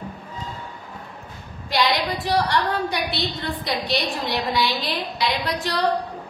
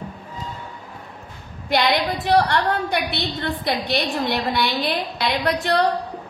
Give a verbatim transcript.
प्यारे बच्चों, अब हम तरतीब दुरुस्त करके जुमले बनाएंगे। प्यारे बच्चों,